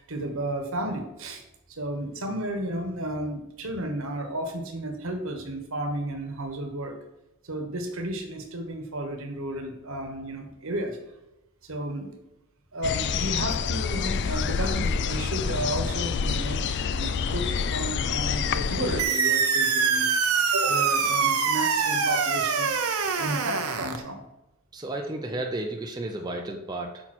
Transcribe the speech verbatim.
to the uh, family. So somewhere, you know, um, children are often seen as helpers in farming and household work. So this tradition is still being followed in rural, um, you know, areas. So um, we have to, you know, uh, the government we should uh, also, you know, put on, on the rural areas basically where um, maximum population impact comes from. So I think that here the education is a vital part